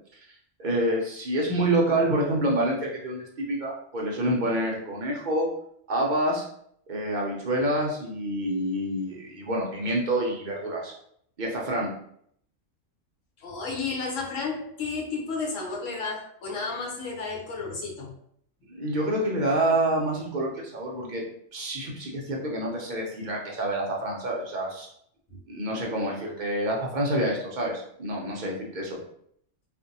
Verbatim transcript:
Eh, si es muy local, por ejemplo, en Valencia, que es donde es típica, pues le suelen poner conejo, habas, eh, habichuelas y, y, bueno, pimiento y verduras. Y azafrán. Oye, ¿el azafrán qué tipo de sabor le da? ¿O nada más le da el colorcito? Yo creo que le da más el color que el sabor, porque sí, sí que es cierto que no te sé decir a qué sabe el azafrán, ¿sabes? O sea, s- no sé cómo decirte, el azafrán sabía esto, ¿sabes? No, no sé decirte eso.